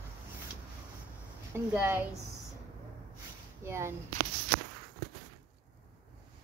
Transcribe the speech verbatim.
And guys, yan.